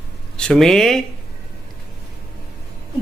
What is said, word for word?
Sumi